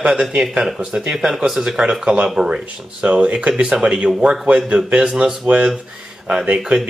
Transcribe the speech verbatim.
about the Ten of Pentacles. The Ten of Pentacles is a card of collaboration. So it could be somebody you work with, do business with. Uh, they could